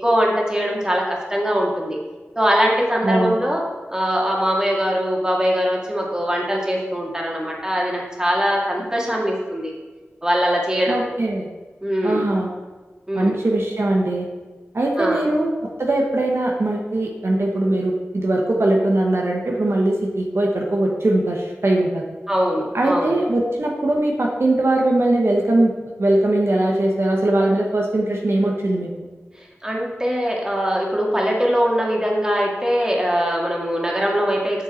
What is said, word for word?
ఎక్కువ వంట చేయడం చాలా కష్టంగా ఉంటుంది. సో, అలాంటి అవును. సందర్భంలో ఆహ్, ఆ మామయ్య గారు, బాబాయ్ గారు వచ్చి మాకు వంటలు చేస్తూ ఉంటారనమాట. అది నాకు చాలా సంతోషాన్నిస్తుంది. వాళ్ళలా చేయడం. ఓకే. హ్మ్. ఆహా! హ్మ్. మంచి విషయం అండి. అయితే ఆ! మీరు కొత్తగా ఎప్పుడైనా మళ్ళీ అంటే ఇప్పుడు మీరు ఇదివరకు పల్లెటూరన్నారంటే ఇప్పుడు మళ్ళీ సిటీకో ఎక్కడికో వచ్చి ఉంటారు. షిఫ్ట్ అయ్యి ఉంటారు. అవును. అయితే అవును. వచ్చినప్పుడు మీ పక్కింటి వారు మిమ్మల్ని వెల్కమ్ వెల్కమింగ్ ఎలా చేశారు? అసలు వాళ్ళ మీద ఫస్ట్ ఇంప్రెషన్ ఏమొచ్చింది మీకు? అంటే ఆహ్, ఇప్పుడు పల్లెటూరులో ఉన్న విధంగా అయితే ఆహ్, మనము నగరంలో అయితే